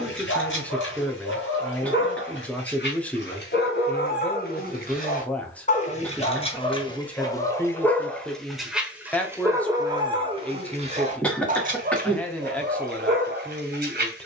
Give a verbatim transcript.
two thousand six experiment, I exhausted the receiver and then with a burning glass placed the gunpowder which had been previously put into it. Backward scrolling, eighteen fifty-three. I had an excellent opportunity of